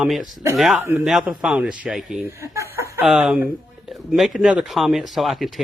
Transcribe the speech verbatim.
I mean, it's now now the phone is shaking. Um, make another comment so I can tell.